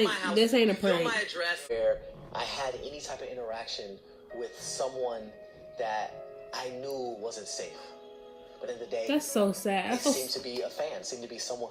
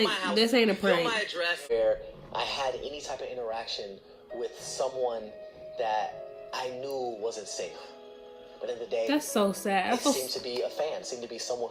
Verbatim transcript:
This ain't a prank. Where I had any type of interaction with someone that I knew wasn't safe. But in the day, that's so sad. It seemed to be a fan, seemed to be someone